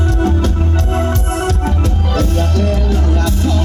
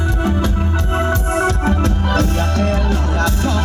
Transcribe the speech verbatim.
(no speech)